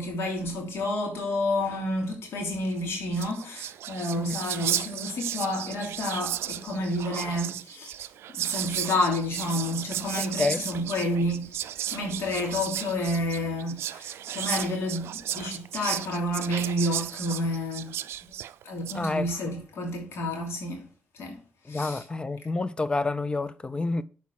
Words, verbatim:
che vai in so Kyoto, tutti i paesini lì vicino, eh, Osaka, questi posti qua, in realtà è come vivere sempre Italia, diciamo, cioè come i prezzi sono quelli, mentre Tokyo è, secondo me a livello di città è paragonabile a New York, come dal punto Ah, di vista ecco. di quanto è cara, sì, sì. Ah, è molto cara New York, quindi.